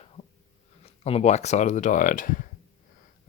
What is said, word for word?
on the black side of the diode.